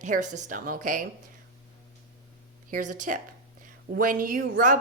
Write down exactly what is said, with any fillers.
hair system, okay? Here's a tip. When you rub